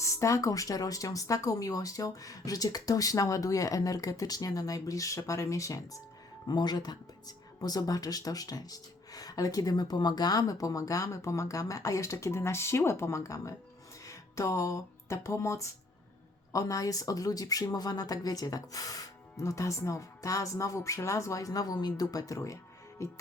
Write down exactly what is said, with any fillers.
z taką szczerością, z taką miłością, że Cię ktoś naładuje energetycznie na najbliższe parę miesięcy. Może tak być, bo zobaczysz to szczęście. Ale kiedy my pomagamy, pomagamy, pomagamy, a jeszcze kiedy na siłę pomagamy, to ta pomoc, ona jest od ludzi przyjmowana, tak wiecie, tak pff, no ta znowu, ta znowu przylazła i znowu mi dupę truje.